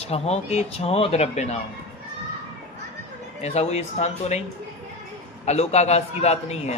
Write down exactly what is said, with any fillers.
छहों की छहों द्रव्य ना हो, ऐसा कोई स्थान तो नहीं, अलोकाकाश की बात नहीं है।